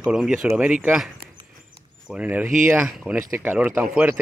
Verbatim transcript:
Colombia, Sudamérica, con energía, con este calor tan fuerte.